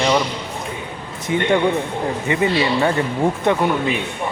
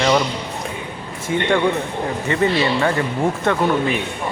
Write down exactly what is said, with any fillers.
আবার চিন্তা করে ভেবে নিয়েন না যে মুখটা কোনো নেই।